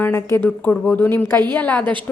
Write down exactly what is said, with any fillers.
ಹಣಕ್ಕೆ ದುಡ್ಡು ಕೊಡ್ಬೋದು. ನಿಮ್ಮ ಕೈಯಲ್ಲಾದಷ್ಟು